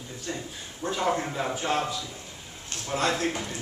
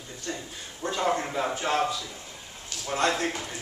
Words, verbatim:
fifteen. We're talking about job seeking. What I think